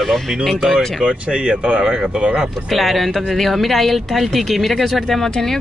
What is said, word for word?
Dos minutos en coche, en coche y a toda, a todo gas. Claro, entonces digo, mira, ahí está el tiki, mira qué suerte hemos tenido.